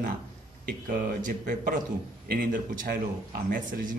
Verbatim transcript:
ના એક જે પેપર હતું એની અંદર પૂછાયેલો આ મેથ્સ રીઝનિંગ